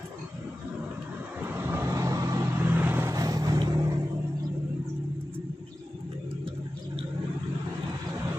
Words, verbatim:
(no speech)